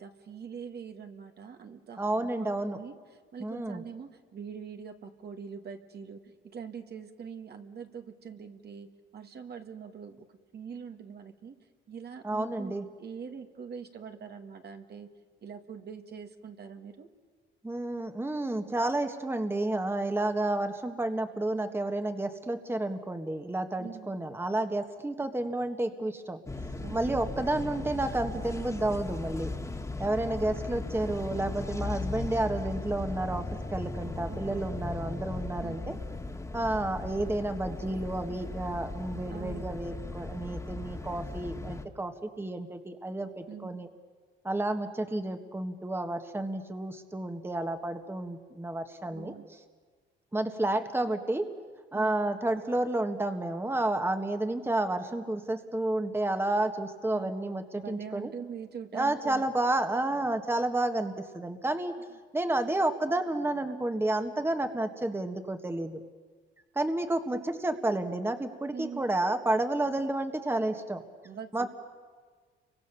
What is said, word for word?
ఆ ఫీలే వేరనమాట. అంత హాట్ అవునండి. అవును. ఉంటది. మళ్ళీ హ్మ్. కొన్నిసార్లేమో వేడి వేడిగా పకోడీలు, బజ్జీలు ఇట్లాంటివి చేసుకొని అందరితో కూర్చొని తింటే, వర్షం పడుతున్నప్పుడు ఒక ఫీల్ ఉంటుంది మనకి. ఇలా మీరు అవునండి. ఏది ఎక్కువగా ఇష్టపడతారనమాట? అంటే ఇలా ఫుడ్ చేసుకుంటారా మీరు? హ్మ్. హ్మ్. చాలా ఇష్టమండి. ఆహ్, ఇలాగా వర్షం పడినప్పుడు నాకెవరైనా గెస్ట్‌లొచ్చారనుకోండి, ఇలా హ్మ్. తడుచుకొని అలా అలా గెస్ట్‌లతో తినడం అంటే ఎక్కువిష్టం. మళ్ళీ ఓకే. ఒక్కదాన్నుంటే నాకంత తినబుద్దవ్వదు మళ్ళీ. ఎవరైనా గెస్ట్‌లొచ్చారు, లేపోతే మా హస్బెండే ఆ రోజు ఇంట్లో ఉన్నారు ఆఫీస్‌కెళ్ళకంట, పిల్లలున్నారు, అందరూ ఉన్నారంటే హ్మ్. ఆహ్, ఏదైనా బజ్జీలు అవి ఆహ్, హ్మ్, వేడి ఆ! వేడిగా వేపుకొని తిని, కాఫీ అంటే కాఫీ, టీ అంటే టీ అదో హ్మ్. పెట్టుకొని అలా ముచ్చట్లు జెప్పుకుంటూ, ఆ వర్షాన్ని చూస్తూ ఉంటే, అలా పడుతూ ఉన్న వర్షాన్ని అవును. మాది ఫ్లాట్ కాబట్టి హ్మ్. ఆహ్, థర్డ్ ఫ్లోర్‌లో ఉంటాం మేము. ఆహ్, ఆ మీద నుంచి ఆ వర్షం కురిసేస్తూ ఉంటే, అలా చూస్తూ ఆ! అవన్నీ భలే ముచ్చటించుకొని ఉంటుంది ఆ! చూడటానికి కూడా. చాలా బా ఆ! చాలా బాగా అనిపిస్తదండి. కానీ నేను అదే ఒక్కదాన్ని ఉన్నాననుకోండి, అంతగా నాకు నచ్చదు ఎందుకో తెలీదు. కానీ మీకొక ముచ్చట చెప్పాలండి. నాకిప్పటికి హ్మ్. కూడా పడవలు వదలడం అంటే చాలా ఇష్టం. అబ్బా! మా